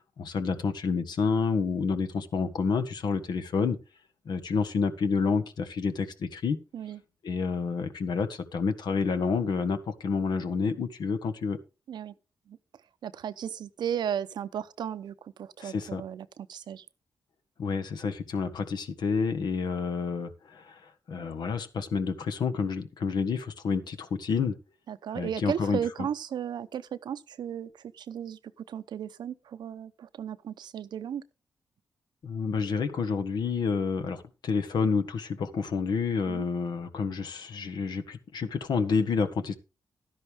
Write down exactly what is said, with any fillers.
en salle d'attente chez le médecin ou dans des transports en commun, tu sors le téléphone, heu, tu lances une appli de langue qui t'affiche des textes écrits Oui. et heu et puis, bah, là, ça te permet de travailler la langue, heu, à n'importe quel moment de la journée, où tu veux, quand tu veux. Ah oui. Mmh. La praticité, heu, c'est important du coup pour toi, C'est pour, ça. heu, l'apprentissage? Ouais, c'est ça effectivement la praticité et heu heu, voilà, c'est pas se mettre de pression comme je l comme je l'ai dit, il faut se trouver une petite routine, D'accord heu, et à qui quelle encore une fois fréquence, heu, à quelle fréquence tu tu utilises du coup ton téléphone pour, heu, pour ton apprentissage des langues? Mmh, bah, je dirais qu'aujourd'hui, heu, alors téléphone ou tout support confondu, Mmh. heu, comme je s j'ai j'ai plus je suis plus trop en début d'apprenti